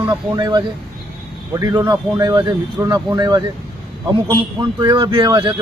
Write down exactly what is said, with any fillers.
phone આવ્યા છે, વડીલોના phone આવ્યા છે, મિત્રોના ફોન આવ્યા છે, અમુક અમુક ફોન તો એવા બી આવ્યા છે